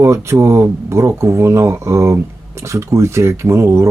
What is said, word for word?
Цього року воно е, святкується, як і минулого року.